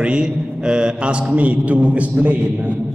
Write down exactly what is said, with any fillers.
uh, asked me to explain